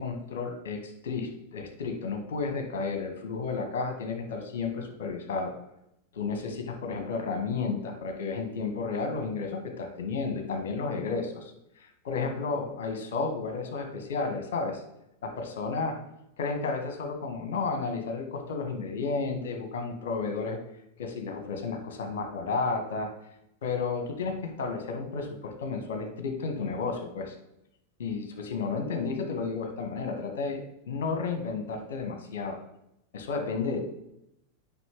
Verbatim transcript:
control extris- estricto, no puedes decaer, el flujo de la caja tiene que estar siempre supervisado. Tú necesitas, por ejemplo, herramientas para que veas en tiempo real los ingresos que estás teniendo y también los egresos. Por ejemplo, hay software, esos especiales, ¿sabes? Las personas creen que a veces solo con, no, analizar el costo de los ingredientes, buscan proveedores que si les ofrecen las cosas más baratas, pero tú tienes que establecer un presupuesto mensual estricto en tu negocio, pues. Y si no lo entendiste, te lo digo de esta manera, trata de no reinventarte demasiado. Eso depende de ti.